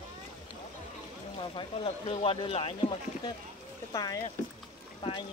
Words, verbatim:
Nhưng mà phải có lực đưa qua đưa lại, nhưng mà cái cái, cái tay á, tay như